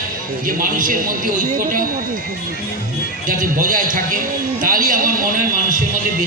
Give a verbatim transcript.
যে মানুষের মধ্যে ঐক্যটা যাতে বজায় থাকে, তারই আমার মনে হয় মানুষের মধ্যে